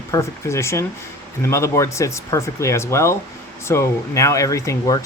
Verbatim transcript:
perfect position, and the motherboard sits perfectly as well. So now everything works